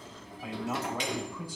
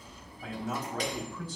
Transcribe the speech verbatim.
I am not writing principles.